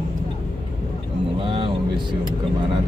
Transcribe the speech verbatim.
Vamos lá, vamos ver se o camarada